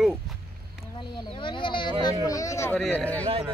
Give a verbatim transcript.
ఎవరు